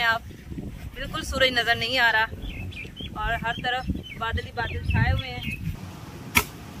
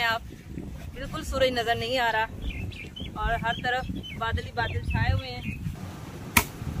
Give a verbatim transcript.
आप बिल्कुल सूरज नजर नहीं आ रहा और हर तरफ बादल ही बादल छाए हुए हैं।